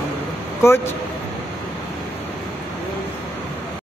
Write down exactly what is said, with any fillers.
कुछ